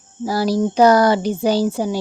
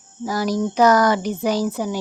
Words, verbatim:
ನಾನು ಇಂಥ ಡಿಸೈನ್ಸನ್ನು